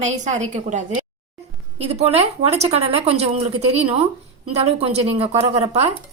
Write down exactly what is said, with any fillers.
நைஸாக அரைக்கக்கூடாது. இது போல் உடைச்ச கடலை கொஞ்சம் உங்களுக்கு தெரியணும், இந்த அளவு கொஞ்சம் நீங்கள் குறை குறைப்பாக